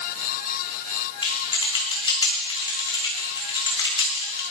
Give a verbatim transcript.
(no speech)